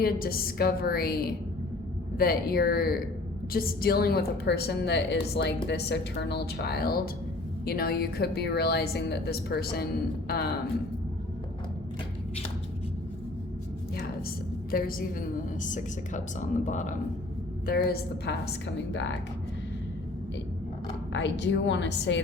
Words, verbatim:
A discovery that you're just dealing with a person that is like this eternal child. You know, you could be realizing that this person, um, yeah, there's even the Six of Cups on the bottom. There is the past coming back. I do want to say